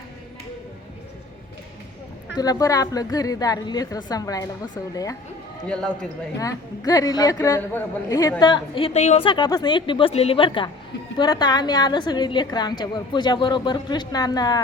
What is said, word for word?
तुला बरं आपलं घरी दारी लेकरं सांभाळायला बसवलं या घरी लेकरं इथं इथं येऊन सकाळपासून एकटी बसलेली बरं का. परत आम्ही आलो सगळी लेकरं आमच्याबरोबर पूजा बरोबर कृष्णानं